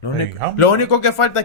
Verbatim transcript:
Lo único, lo único que falta es